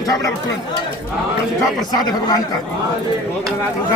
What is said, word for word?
प्रसाद भगवान का।